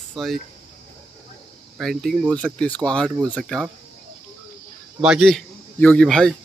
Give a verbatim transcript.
सा एक पेंटिंग बोल सकते हैं इसको, आर्ट बोल सकते हैं आप। बाकी योगी भाई